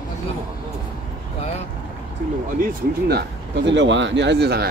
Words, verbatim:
啥呀？这弄啊，你是重庆的，到这里玩，你儿子在上海。